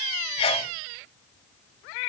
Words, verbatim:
(no speech)